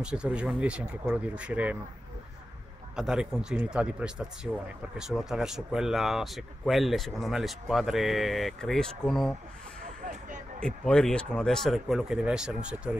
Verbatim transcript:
Un settore giovanile sia anche quello di riuscire a dare continuità di prestazione, perché solo attraverso quella, se, quelle secondo me le squadre crescono e poi riescono ad essere quello che deve essere un settore